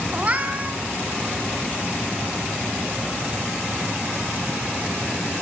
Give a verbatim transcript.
(no speech)